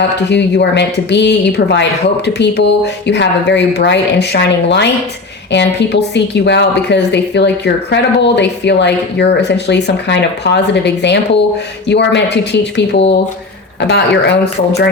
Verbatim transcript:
up to who you are meant to be. You provide hope to people. You have a very bright and shining light, and people seek you out because they feel like you're credible. They feel like you're essentially some kind of positive example. You are meant to teach people about your own soul journey.